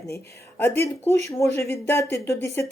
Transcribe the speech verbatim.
Один кущ може віддати до десяти